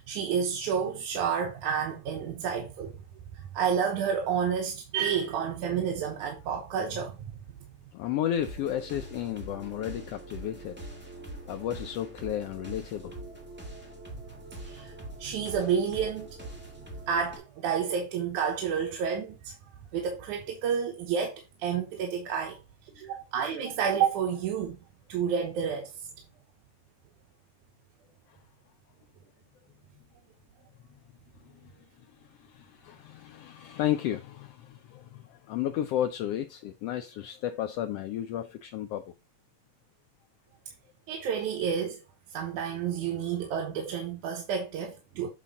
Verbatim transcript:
She is so sharp and insightful. I loved her honest take on feminism and pop culture. I'm only a few essays in, but I'm already captivated. Her voice is so clear and relatable. She's a brilliant at dissecting cultural trends with a critical yet empathetic eye. I am excited for you to read the rest. Thank you. I'm looking forward to it. It's nice to step outside my usual fiction bubble. It really is. Sometimes you need a different perspective to